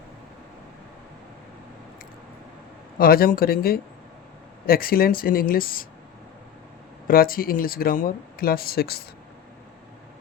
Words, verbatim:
आज हम करेंगे excellence in English Prachi English grammar class sixth.